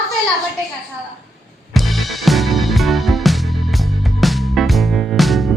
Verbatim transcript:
पहला बटेका खावा।